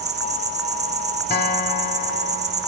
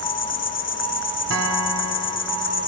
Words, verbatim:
(no speech)